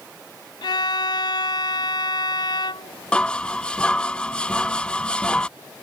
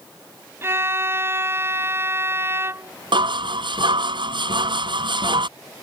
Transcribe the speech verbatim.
(no speech)